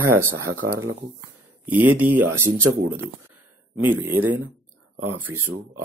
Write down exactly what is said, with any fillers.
సహాయ సహకారాలకు ఏదీ ఆశించకూడదు. మీరు ఏదైనా ఆఫీసు